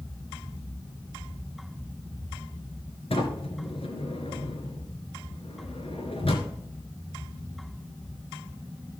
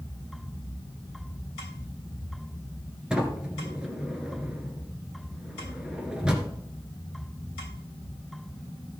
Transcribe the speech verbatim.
(no speech)